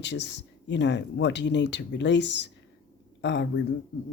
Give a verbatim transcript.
which is, you know, what do you need to release, uh, re